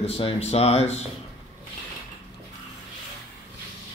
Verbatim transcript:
the same size.